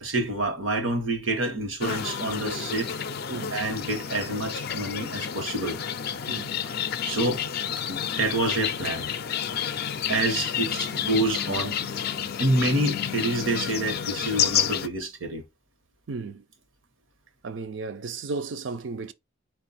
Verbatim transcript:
See, why, why don't we get an insurance on the ship and get as much money as possible? So that was their plan. As it goes on, in many theories they say that this is one of the biggest theory. Hmm. I mean, yeah, this is also something which